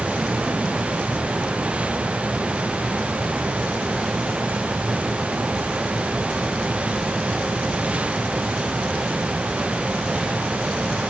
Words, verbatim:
(no speech)